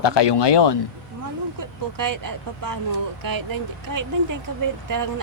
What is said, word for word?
Ta kayo ngayon? Malungkot po kahit uh, papaano, kahit nandiyan, kahit nandiyan kami, talagang